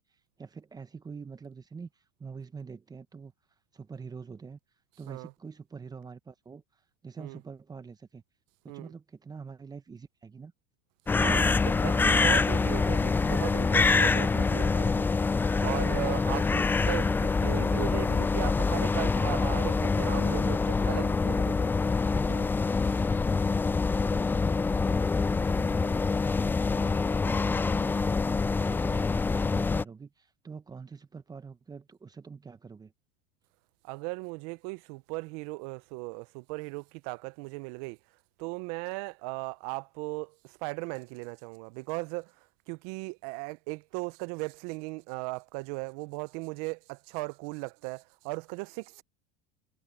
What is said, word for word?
या फिर ऐसी कोई, मतलब जैसे नहीं, मूवीज में देखते हैं तो सुपर हीरोज होते हैं, तो वैसे हाँ। कोई सुपर हीरो हमारे पास हो जिसे हम हम्म। सुपर पावर ले सके, सोचिए हम्म। मतलब कितना हमारी लाइफ इजी हो जाएगी ना. और अ, आपको मतलब ये नहीं कि आप हमारी लाइफ में अब आपको टेंशन फ्री हो सकता है. होगी, तो वो कौन सी सुपर पावर होगी, और तो उससे तुम क्या करोगे? अगर मुझे कोई सुपर हीरो अ, सु, सुपर हीरो की ताकत मुझे मिल गई, तो मैं अ, आप स्पाइडरमैन की लेना चाहूँगा. बिकॉज क्योंकि ए- एक तो उसका जो वेब स्लिंगिंग आपका जो है वो बहुत ही मुझे अच्छा और कूल लगता है, और उसका जो सिक्स